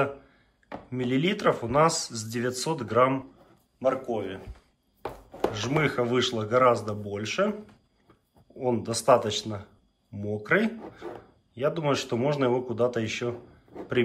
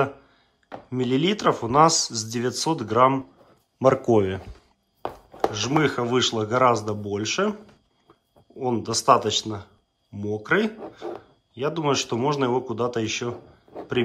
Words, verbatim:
миллилитров у нас с девятьсот грамм моркови. Жмыха вышло гораздо больше. Он достаточно мокрый. Я думаю, что можно его куда-то еще